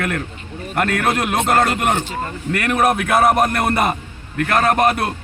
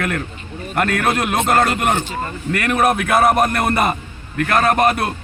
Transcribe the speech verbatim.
కానీ ఈరోజు లోకల్ అడుగుతున్నారు. నేను కూడా వికారాబాద్నే ఉన్నా. వికారాబాద్